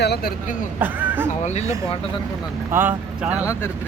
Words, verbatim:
చాలా దరిద్రంగా ఉంది. వాళ్ళ ఇల్లు బాగుంటుంది అనుకున్నాను. చాలా దరిద్రం.